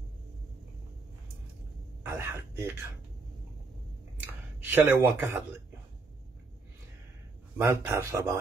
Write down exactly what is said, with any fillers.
alxaqiiqa shalay waan ka hadlay maantaan rabaa